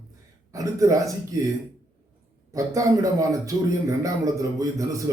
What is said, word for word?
அடுத்த ராசிக்கு பத்தாம் இடமான சூரியன் இரண்டாம் இடத்துல போய் தனுசுல